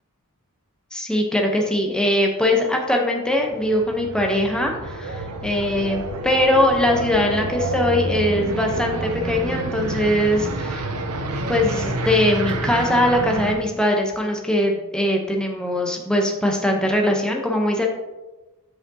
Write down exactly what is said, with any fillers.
Sí, claro que sí. Eh, pues actualmente vivo con mi pareja, eh, pero la ciudad en la que estoy es bastante pequeña, entonces pues de mi casa a la casa de mis padres con los que eh, tenemos pues bastante relación, como muy cerca